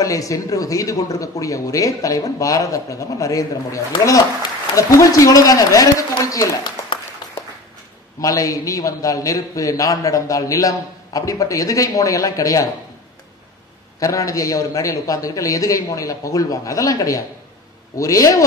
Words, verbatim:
சென்று செய்து கொண்டிருக்கக்கூடிய ஒரே தலைவன் பாரத பிரதமர் நரேந்திர மோடி அவர்கள். இவ்வளவுதான் அந்த புகழ்ச்சி, இவ்வளவுதாங்க, வேற எதுவும் புகழ்ச்சி இல்ல. மலை, நீ வந்தால் நெருப்பு, நான் நடந்தால் நிலம், அப்படிப்பட்ட எதுகை மோனை எல்லாம் கிடையாது. கருணாநிதி ஐயா ஒரு மேடையில் உட்கார்ந்துகிட்டு இல்ல எதுகை மோனையில பகுழ்வாங்க, அதெல்லாம் கிடையாது. ஒரே